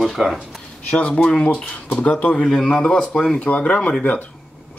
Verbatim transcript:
Сейчас будем вот подготовили на два с половиной килограмма, ребят,